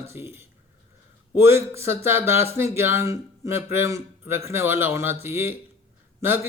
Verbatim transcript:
चाहिए। वो एक सच्चा दार्शनिक ज्ञान में प्रेम रखने वाला होना चाहिए, न कि